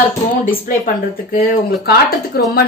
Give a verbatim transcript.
இருக்கும் டிஸ்ப்ளே பண்றதுக்கு உங்களுக்கு காட்டுறதுக்கு ரொம்ப